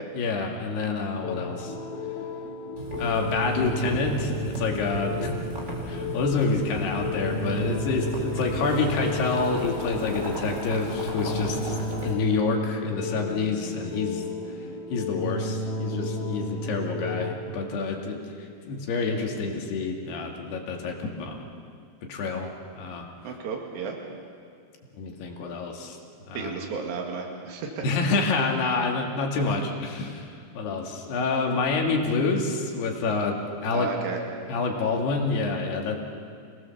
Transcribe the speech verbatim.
Yeah, and then uh, what else? Uh, Bad Lieutenant. It's like a well, this movie's kind of out there, but it's, it's it's like Harvey Keitel. He plays like a detective who's just in New York in the seventies, and he's he's the worst. He's just he's a terrible guy. But uh, it, it's very interesting to see uh, that that type of um, betrayal. Uh, Oh, cool. Yeah. Let me think. What else? Put you on the Um, spot now, haven't I? nah, not, not too much. What else? Uh, Miami Blues with uh, Alec Ah, okay. Alec Baldwin. Yeah, yeah. That